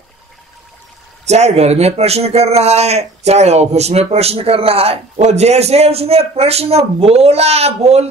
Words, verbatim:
चाहे घर में प्रश्न कर रहा है, चाहे ऑफिस में प्रश्न कर रहा है, और जैसे उसने प्रश्न बोला बोल